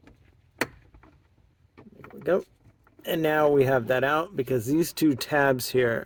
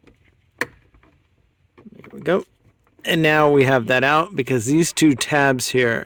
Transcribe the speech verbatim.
There we go. And now we have that out because these two tabs here